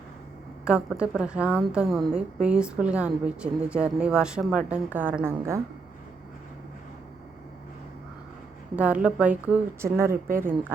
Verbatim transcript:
కాకపోతే ప్రశాంతంగా ఉంది, పీస్ఫుల్గా అనిపించింది జర్నీ. వర్షం పడడం కారణంగా దారిలో బైకు చిన్న రిపేర్